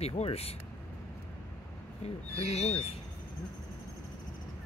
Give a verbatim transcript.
Pretty horse. Pretty horse.